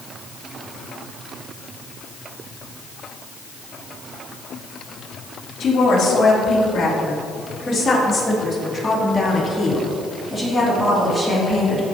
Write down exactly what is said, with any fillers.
She wore a soiled pink wrapper. Her satin slippers were trodden down a heel, and she had a bottle of champagne